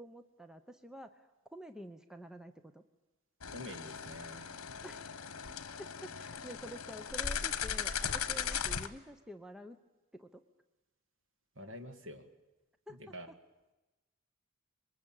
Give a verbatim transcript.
思ったら、私はコメディにしかならないってこと？コメディですね。ね、それさ、それを見て、私を見て指さして笑うってこと？笑いますよ。てか、